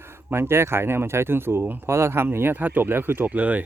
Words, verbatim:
มันแก้ไขเนี่ยมันใช้ทุนสูงเพราะเราทำอย่างเงี้ยถ้าจบแล้วคือจบเลย